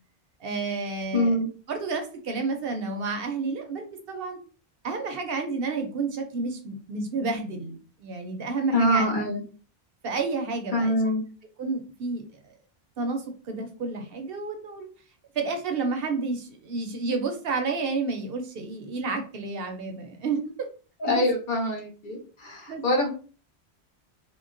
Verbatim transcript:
آآ إمم. برضه نفس الكلام مثلًا لو مع أهلي، لأ بالبس طبعًا أهم حاجة عندي إن أنا يكون شكلي مش مش مبهدل، يعني ده أهم حاجة آه، عندي أيوه. في أي حاجة بقى، شكلك فاهماكِ. يكون في تناسق كده في كل حاجة، وإنه في الآخر لمّا حد يش يش يبُص عليَّ يعني ما يقولش إيه إيه العك اللي هي عاملاه ده يعني. بس. أيوه فاهماكِ. بس. وأنا